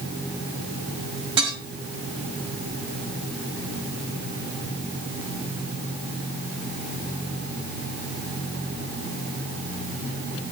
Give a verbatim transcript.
(no speech)